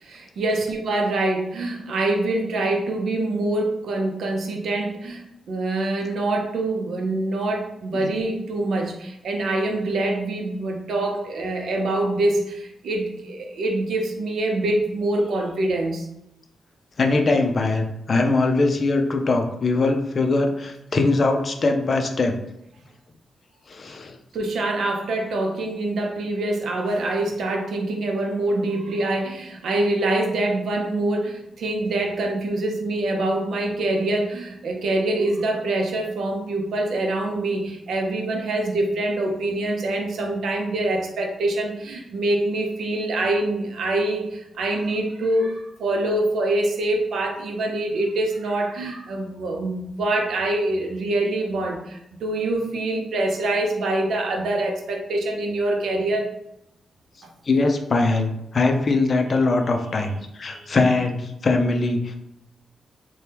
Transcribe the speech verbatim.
Yes, you are right. I will try to be more con- consistent, uh, not to not worry too much. And I am glad we w- talked uh, about this. It it gives me a bit more confidence. Anytime, Payal. I am always here to talk. We will figure things out step by step. Tushar, after talking in the previous hour, I start thinking ever more deeply. I, I realize that one more thing that confuses me about my career, uh, career is the pressure from pupils around me. Everyone has different opinions, and sometimes their expectation make me feel I, I, I need to follow for a safe path, even it, it is not um, what I really want. Do you feel pressurized by the other expectation in your career? Yes, Payal. I feel that a lot of times. Friends, family,